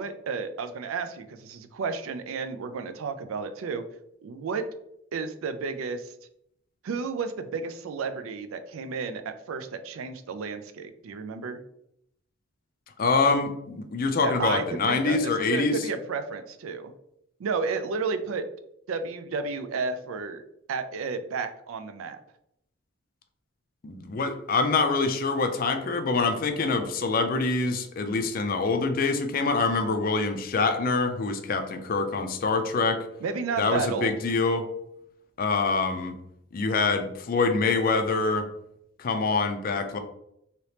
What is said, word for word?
But uh, I was going to ask you, because this is a question and we're going to talk about it too. What is the biggest, who was the biggest celebrity that came in at first that changed the landscape? Do you remember? Um, you're talking yeah, about like the nineties or eighties? It could be a preference too. No, it literally put W W F or at it back on the map. What I'm not really sure what time period, but when I'm thinking of celebrities, at least in the older days who came on, I remember William Shatner, who was Captain Kirk on Star Trek. Maybe not that, that was a old. big deal. Um, you had Floyd Mayweather come on back